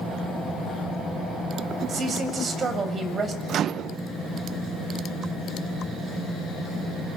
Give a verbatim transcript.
Ceasing to struggle, he rested.